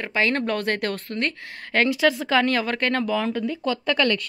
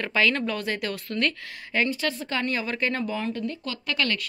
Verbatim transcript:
పైన బ్లౌజ్ అయితే వస్తుంది. యంగ్స్టర్స్ కానీ ఎవరికైనా బాగుంటుంది. కొత్త కలెక్షన్.